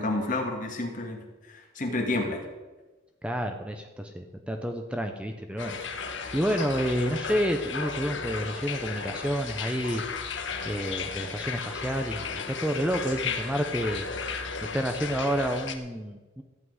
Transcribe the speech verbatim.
camuflado porque siempre, siempre tiembla. Claro, por eso, entonces está todo tranqui, ¿viste? Pero bueno. Y bueno, eh, no sé, estuvimos recibiendo comunicaciones ahí eh, de la estación espacial y está todo re loco. Dicen que Marte están haciendo ahora un,